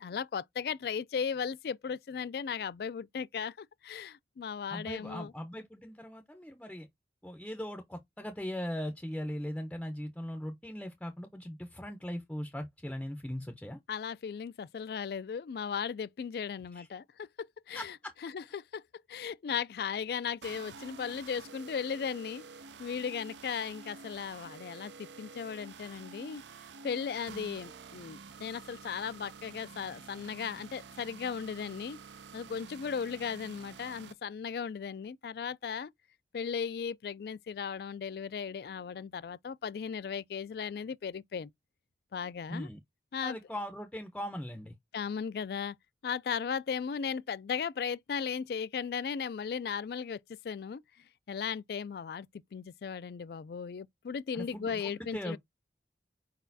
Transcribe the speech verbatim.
అలా కొత్తగా ట్రై చేయవలసి ఎప్పుడొచ్చిందంటే నాకు అబ్బాయి పుట్టాక మా అబ్బాయి వాడేమో అబ్ అబ్బాయి పుట్టిన తర్వాత మీరు మరి ఓ ఏదో ఒకటి కొత్తగా తెయ్య చెయ్యాలి. లేదంటే నా జీవితంలో రొటీన్ లైఫ్ కాకుండా కొంచెం డిఫరెంట్ లైఫ్ స్టార్ట్ చేయాలని ఫీలింగ్స్ వచ్చాయా? అలా ఫీలింగ్స్ అసలు రాలేదు. మా వాడు తెప్పించాడన్నమాట. నాకు హాయిగా నాకు చే వచ్చిన పనులు చేసుకుంటూ వెళ్ళేదాన్ని. వీడు గనక ఇంకసల వాడు ఎలా తిప్పించేవాడంటేనండి, పెళ్లి అది హ్మ్. నేనసలు చాలా బక్కగా స సన్నగా అంటే సరిగ్గా ఉండేదాన్ని. అది కొంచెం కూడా ఒళ్ళు కాదనమాట. అంత సన్నగా ఉండేదాన్ని. తర్వాత పెళ్ళయ్యి ప్రెగ్నెన్సీ రావడం, డెలివరీ అయ్యడం అవ్వడం తర్వాత ఓ పదిహేను, ఇరవై కేజీలనేది పెరిగిపోయాను బాగా. హ్మ్. ఆ! అది కా రొటీన్ కామన్ లెండి. కామన్ కదా! ఆ తర్వాతేమో నేను పెద్దగా ప్రయత్నాలేం చేయకుండానే నేను మళ్ళీ నార్మల్‌గా వచ్చేసాను. ఎలా అంటే మా వాడు తిప్పించేసేవాడండి బాబు. ఎప్పుడు అంటే తిండికి ఫుడ్ గో ఫుడ్ తే ఏడిపించడం.